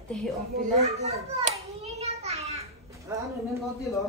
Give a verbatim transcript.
Tehi opila.